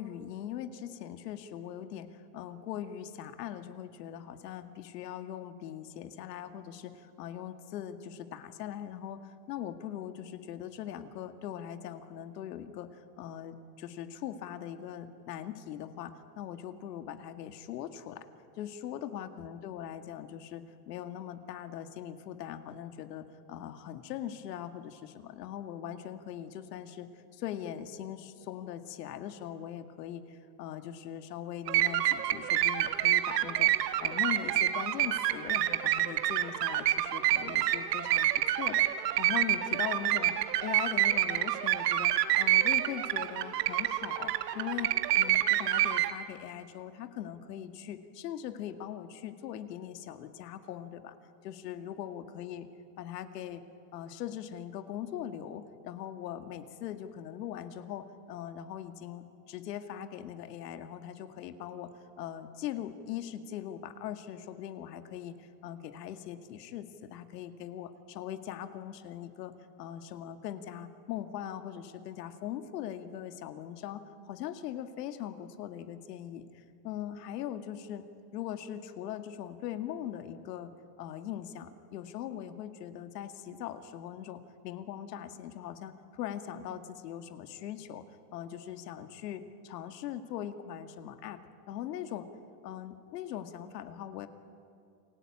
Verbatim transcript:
语音，因为之前确实我有点嗯、呃、过于狭隘了，就会觉得好像必须要用笔写下来，或者是啊、呃、用字就是打下来，然后那我不如就是觉得这两个对我来讲可能都有一个呃就是触发的一个难题的话，那我就不如把它给说出来。就是说的话，可能对我来讲就是没有那么大的心理负担，好像觉得呃很正式啊或者是什么，然后我完全可以就算是睡眼惺忪的起来的时候，我也可以呃就是稍微呢喃几句，说不定也可以把那种呃梦的一些关键词，然后把它给记录下来，其实可能也是非常不错的。然后你提到的那种 A I 的那种流程，我觉得嗯、呃、我也会觉得很好，因为嗯我把它给发给 A I 之后，它可能可以去，甚至可以帮我去做一点点小的加工，对吧？就是如果我可以把它给呃设置成一个工作流，然后我每次就可能录完之后，嗯、呃，然后已经直接发给那个 A I， 然后它就可以帮我呃记录，一是记录吧，二是说不定我还可以呃给它一些提示词，它可以给我稍微加工成一个呃什么更加梦幻啊，或者是更加丰富的一个小文章，好像是一个非常不错的一个建议。嗯，还有就是，如果是除了这种对梦的一个呃印象，有时候我也会觉得在洗澡的时候那种灵光乍现，就好像突然想到自己有什么需求，嗯、呃，就是想去尝试做一款什么 app， 然后那种嗯、呃、那种想法的话，我也